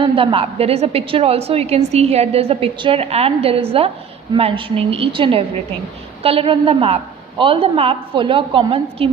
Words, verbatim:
on the map. There is a picture also, you can see here there is a picture and there is a mentioning each and everything. Color on the map. All the map follow a common scheme